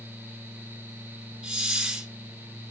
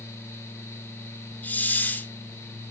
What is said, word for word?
Shh.